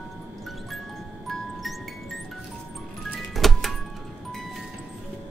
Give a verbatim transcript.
(no speech)